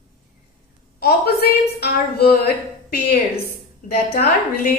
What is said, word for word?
Opposites are word pairs that are related.